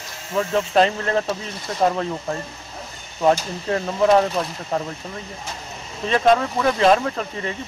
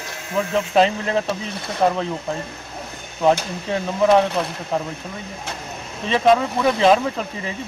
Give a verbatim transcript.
But जब time मिलेगा तभी इन पर कार्रवाई हो पाएगी। तो आज इनके नंबर आ गए तो आज इन पर कार्रवाई चल रही है। तो ये कार्रवाई पूरे बिहार में चलती रहेगी।